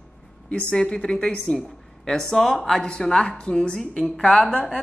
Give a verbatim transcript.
e cento e trinta e cinco. É só adicionar quinze em cada etapa.